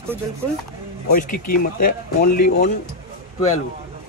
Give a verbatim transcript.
बिल्कुल। और इसकी कीमत है ओनली ऑन ट्वेल्व